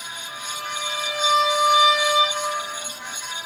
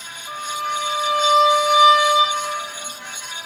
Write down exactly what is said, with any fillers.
(no speech)